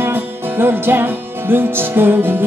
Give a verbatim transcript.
Go to town, boots, skirt, and